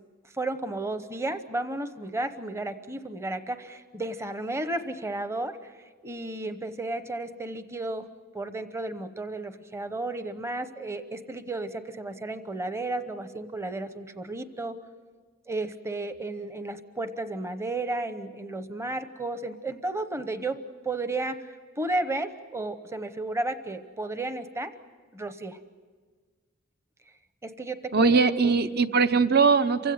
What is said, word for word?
fueron como dos días, vámonos, fumigar, fumigar aquí, fumigar acá. Desarmé el refrigerador y empecé a echar este líquido por dentro del motor del refrigerador y demás. Eh, este líquido decía que se vaciara en coladeras, lo vacié en coladeras un chorrito, este, en, en las puertas de madera, en, en los marcos, en, en todo donde yo podría, pude ver o se me figuraba que podrían estar, rocié. Es que yo te... Oye, y, y por ejemplo, ¿no te